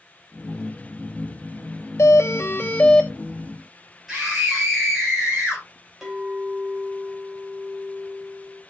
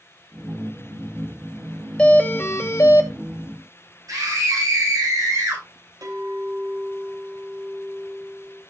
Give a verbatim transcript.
(no speech)